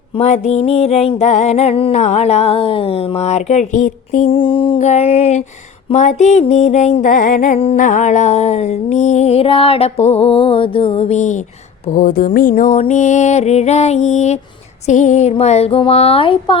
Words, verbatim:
மதி நிறைந்த நன்னாளால் மார்கழி திங்கள் மதி நிறைந்த நன்னாளால் நீராட போதுவீர் போதுமினோ நேரிழையீர் சீர்மல்குமாய்